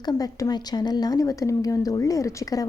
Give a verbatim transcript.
Welcome back to my channel. ನಾನಿವತ್ತು ನಿಮಗೆ ಒಂದು ಒಳ್ಳೆಯ ರುಚಿಕರ